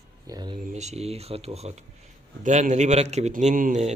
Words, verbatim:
يعني ماشي ايه خطوة خطوة. ده انا ليه بركب اتنين